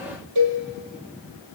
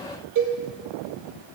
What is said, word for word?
(no speech)